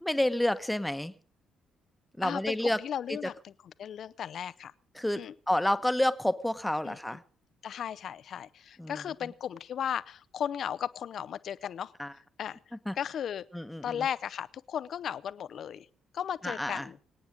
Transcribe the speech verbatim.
ไม่ได้เลือกใช่ไหม? เรอา าไม่เไปด็้เกลลือกทลุ่มที่เราเลีี่จะ อก เป็นกลุ่มที่เราเลือกตั้งแต่แรกค่ะ คือ อืม อ๋อ เราก็เลือกคบพวกเขาอเืม หรอคะ? ใช่ ๆ อืๆ ก็คือเป็นม กลุ่มที่ว่า คนเหงากับคนเหงามาเจอกันเนาะ อา อา ก็คืออืตอนม ๆ ๆ แรกอะค่ะ ทุกคนก็เหงากันหมดเลย ก็มาอเจอกัา น ๆ ๆ